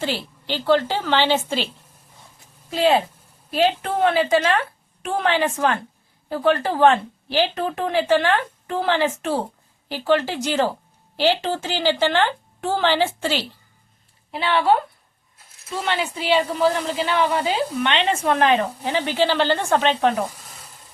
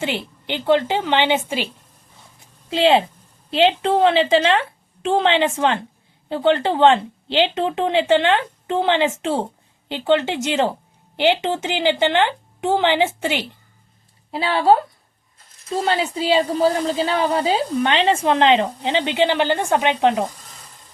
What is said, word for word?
Three equal to minus three. Clear. A two one ఎత్తనా two minus one equal to one. A two two నెత్తనా two minus two equal to zero. A two three నెத்தனா two minus three என்ன ஆகும்? Two minus three இருக்கும்போது நம்மளுக்கு என்ன ஆகும்? அது minus one ஆயிரும். ஏன்னா figure நம்பர்ல இருந்து சப்ராக்ட் பண்றோம்.